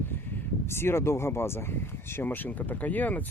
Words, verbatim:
Сіра довга база. Ще машинка така є.